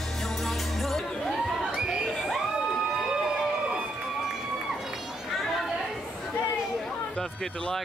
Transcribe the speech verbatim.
Don't forget to like